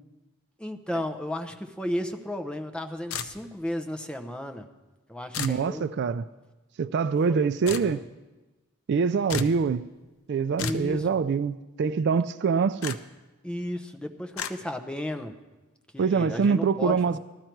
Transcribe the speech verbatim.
Então, eu acho que foi esse o problema. Eu tava fazendo cinco vezes na semana. Eu acho que Nossa, é... cara. Você tá doido aí. Você exauriu, hein? Você exa... exauriu. Tem que dar um descanso. Isso. Depois que eu fiquei sabendo... Que pois é, mas você não, não procurou pode... umas...